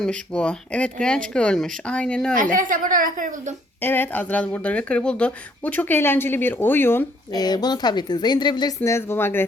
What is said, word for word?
Girl'müş bu. Evet, Grange evet. Girl'müş. Aynen öyle. Arkadaşlar burada Rocker'ı buldum. Evet, Azra burada Rocker'ı buldu. Bu çok eğlenceli bir oyun. Evet. Ee, bunu tabletinize indirebilirsiniz. Bu magnet